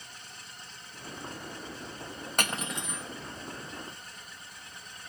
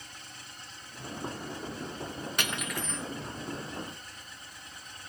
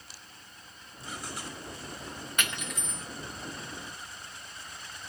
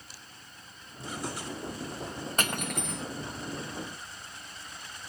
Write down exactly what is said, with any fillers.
(no speech)